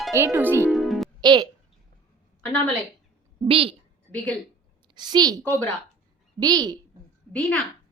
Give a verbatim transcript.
A to Z. A. Annamalai. B. Beagle. C. Cobra. D. Dina.